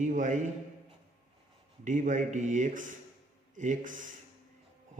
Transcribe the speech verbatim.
D Y D by D x x